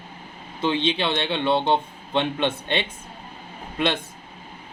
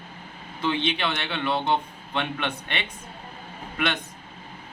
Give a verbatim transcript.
तो ये क्या हो जाएगा, log of one plus x plus